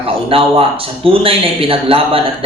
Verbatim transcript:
kaunawa sa tunay na ipinaglaban at